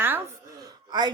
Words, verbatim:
have are